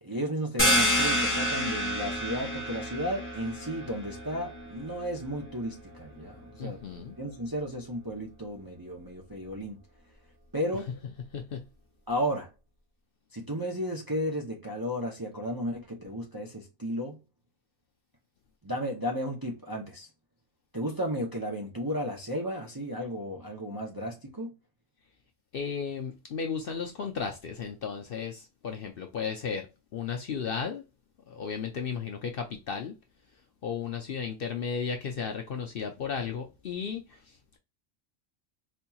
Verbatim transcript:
ellos mismos te dicen que sacan de la ciudad, porque la ciudad en sí, donde está, no es muy turística, ya. O sea, uh-huh. siendo sinceros, es un pueblito medio, medio feiolín. Pero, ahora, si tú me dices que eres de calor, así acordándome que te gusta ese estilo, dame, dame un tip antes. ¿Te gusta medio que la aventura, la selva, así, algo, algo más drástico? Eh, me gustan los contrastes, entonces, por ejemplo, puede ser una ciudad, obviamente me imagino que capital, o una ciudad intermedia que sea reconocida por algo, y